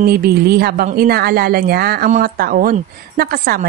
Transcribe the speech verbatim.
ni Billy habang inaalala niya ang mga taon na kasama